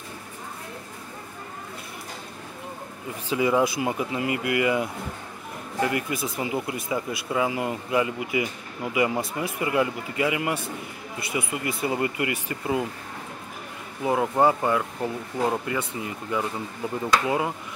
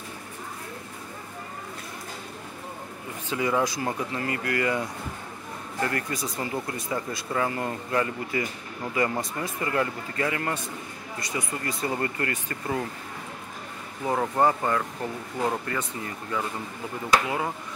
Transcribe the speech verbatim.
Oficialiai rašoma, kad Namibijoje beveik visas vanduo, kuris teka iš krano, gali būti naudojamas maistui ir gali būti geriamas. Iš tiesų jisai labai turi stiprų chloro kvapą ar chloro prieskonį, ko gero ten labai daug chloro.